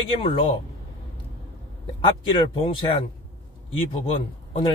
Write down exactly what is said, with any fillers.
폐기물로 앞길을 봉쇄한 이 부분 오늘